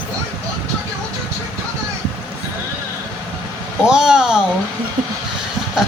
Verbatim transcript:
Wow!